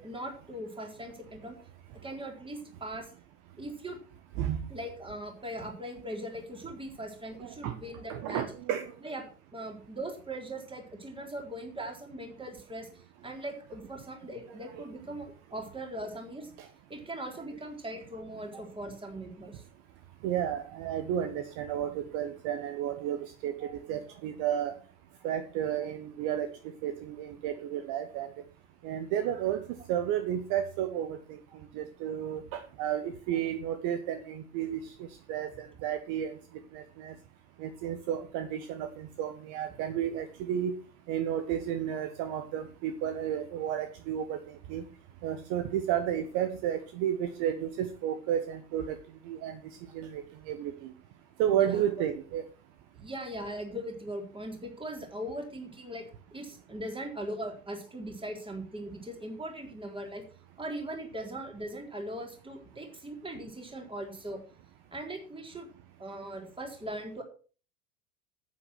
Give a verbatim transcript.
not to first rank, second rank. Can you at least pass? If you like uh, pre- applying pressure, like you should be first rank, you should win that match. By up, uh, those pressures, like children are going to have some mental stress, and like for some, they, that could become after uh, some years. It can also become child trauma also for some members. Yeah, I do understand about your concern and what you have stated is actually the fact uh, in we are actually facing in day-to-day life, and and there are also several effects of overthinking. Just uh, uh, if we notice that increased stress, anxiety, and sleeplessness, means in so condition of insomnia, can be actually uh, noticed in uh, some of the people uh, who are actually overthinking. Uh, so these are the effects actually which reduces focus and productivity and decision making ability. So what do Yeah. you think? Uh, Yeah, yeah, I agree with your points because overthinking, like, it's doesn't allow us to decide something which is important in our life, or even it doesn't doesn't allow us to take simple decision also. And like we should uh, first learn to